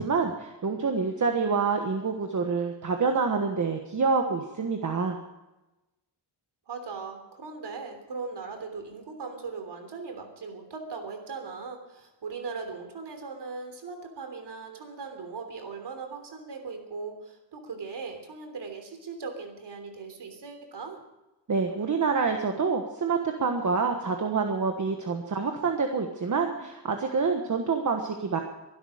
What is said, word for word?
하지만 농촌 일자리와 인구 구조를 다변화하는 데 기여하고 있습니다. 맞아. 그런데 그런 나라들도 인구 감소를 완전히 막지 못했다고 했잖아. 우리나라 농촌에서는 스마트팜이나 첨단 농업이 얼마나 확산되고 있고, 또 그게 청년들에게 실질적인 대안이 될 수 있을까? 네, 우리나라에서도 스마트팜과 자동화 농업이 점차 확산되고 있지만 아직은 전통 방식이